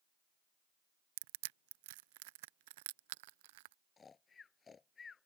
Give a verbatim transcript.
(no speech)